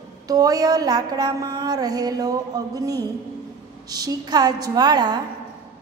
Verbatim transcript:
તોય લાકડામાં રહેલો અગ્નિ શિખા જ્વાળા